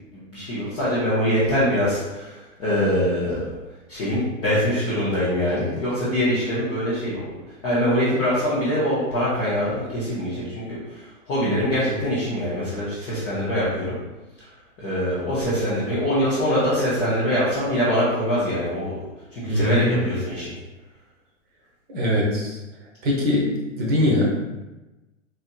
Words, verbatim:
bir şey yok. Sadece memory yeter, biraz e, şeyin bezmiş durumdayım yani. Yoksa diğer işlerim böyle şey yok. Yani memory'yi bıraksam bile o para kaynağı kesilmeyecek. Çünkü hobilerim gerçekten işim yani. Mesela işte seslendirme yapıyorum. Ee, o seslendirmeyi on yıl sonra da seslendirme yapsam yine bana koymaz yani. O, çünkü severek yapıyorsun işi. Evet. Peki dedin ya,